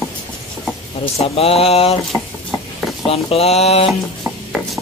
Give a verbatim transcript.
Harus sabar, pelan-pelan.